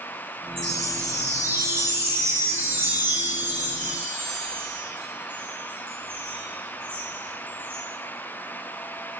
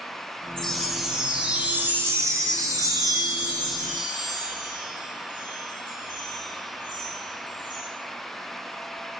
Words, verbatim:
(no speech)